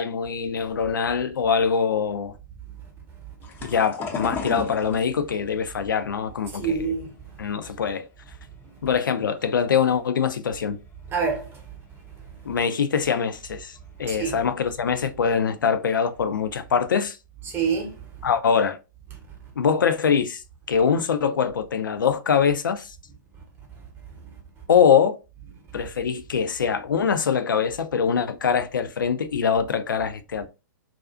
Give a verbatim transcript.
muy neuronal o algo ya más tirado para lo médico que debe fallar, ¿no? Como sí. que no se puede. Por ejemplo, te planteo una última situación. A ver. Me dijiste siameses. Eh, sí. Sabemos que los siameses pueden estar pegados por muchas partes. Sí. Ahora, ¿vos preferís que un solo cuerpo tenga dos cabezas o preferís que sea una sola cabeza pero una cara esté al frente y la otra cara esté